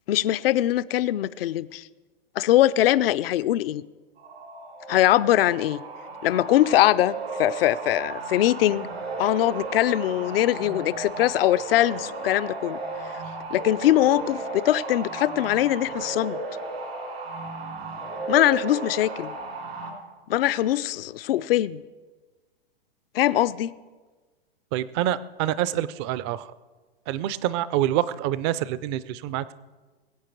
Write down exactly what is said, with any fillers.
مش محتاج إن أنا أتكلّم، ما اتكلّمش، أصل هو الكلام هي هيقول إيه؟ هيعبّر عن إيه؟ لمّا كنت في قعدة ف ف ف في meeting آه نقعد نتكلّم ونرغي ونexpress ourselves والكلام ده كلّه، لكن في مواقف بتحتم بتحتّم علينا إن إحنا الصمت. منع لحدوث مشاكل، منع حدوث سوء فِهم، فاهم قصدي؟ طيب أنا أنا أسألِك سؤال آخر، المجتمع أو الوقت أو الناس الذين يجلسون معك